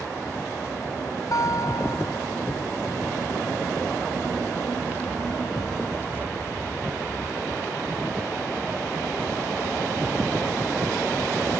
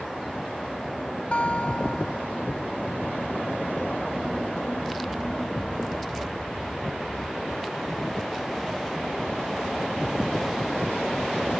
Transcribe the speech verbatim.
(no speech)